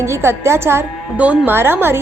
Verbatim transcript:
लैंगिक अत्याचार, दोन मारामारी